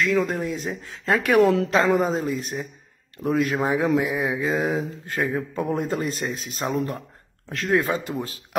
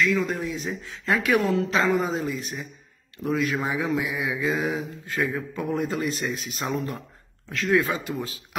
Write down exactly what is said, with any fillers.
vicino Telese e anche lontano da Telese. Allora dice, ma che me, che, cioè, che proprio le Telese si sta lontano. Ma ci devi fare questo.